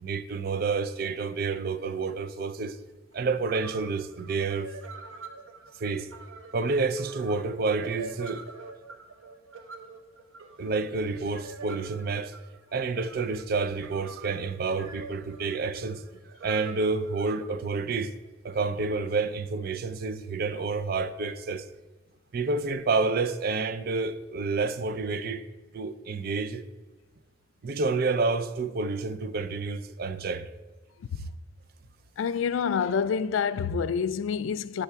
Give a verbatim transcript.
need to know the state of their local water sources and the potential risk they face. Public access to water quality is uh, like uh, reports, pollution maps, and industrial discharge reports can empower people to take actions and uh, hold authorities accountable when information is hidden or hard to access. People feel powerless and uh, less motivated to engage, which only allows to pollution to continue unchecked. And you know, another thing that worries me is